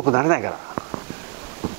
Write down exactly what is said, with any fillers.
なれないから。